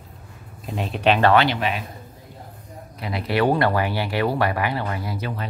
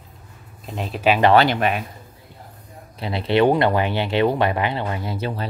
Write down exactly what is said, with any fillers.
Cái này cái trang đỏ nha các bạn. Cái này cây uống đàng hoàng nha, cây uống bài bản đàng hoàng nha chứ không phải